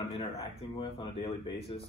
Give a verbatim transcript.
I'm interacting with on a daily basis.